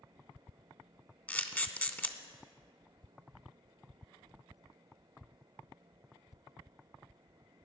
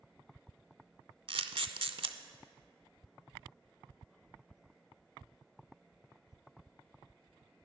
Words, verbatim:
(no speech)